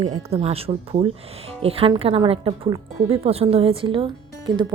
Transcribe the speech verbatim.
একদম আসল ফুল। এখানকার আমার একটা ফুল খুবই পছন্দ হয়েছিল, কিন্তু